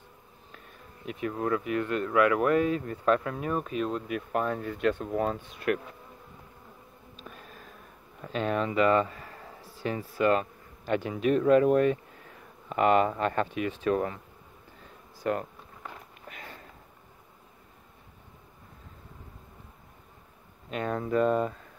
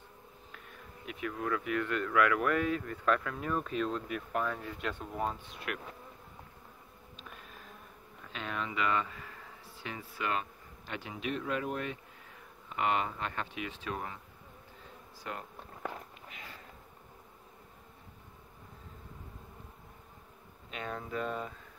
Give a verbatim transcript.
If you would have used it right away with five frame nuke, you would be fine with just one strip. And uh, since uh, I didn't do it right away, uh, I have to use two of them. So and uh,